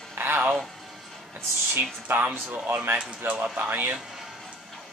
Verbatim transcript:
Ow. That's cheap. The bombs will automatically blow up on you.